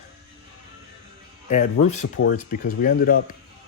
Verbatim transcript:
add roof supports because we ended up